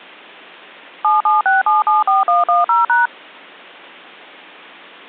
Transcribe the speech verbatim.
(no speech)